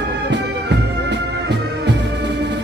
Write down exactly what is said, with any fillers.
(no speech)